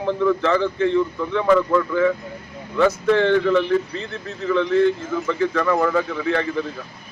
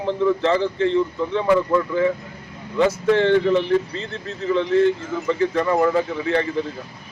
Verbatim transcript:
ಬಂದಿರೋ ಜಾಗಕ್ಕೆ ಇವ್ರು ತೊಂದರೆ ಮಾಡಕ್ ಹೊರಟ್ರೆ ರಸ್ತೆಗಳಲ್ಲಿ ಬೀದಿ ಬೀದಿಗಳಲ್ಲಿ ಇದ್ರ ಬಗ್ಗೆ ಜನ ಹೊರಡಕ್ಕೆ ರೆಡಿ ಆಗಿದ್ದಾರೆ ಈಗ.